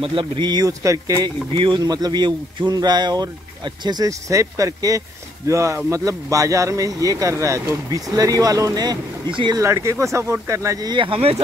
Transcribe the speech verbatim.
मतलब रीयूज करके रीयूज मतलब ये चुन रहा है और अच्छे से सेव करके जो मतलब बाजार में ये कर रहा है। तो बिस्लरी वालों ने इसी लड़के को सपोर्ट करना चाहिए हमें।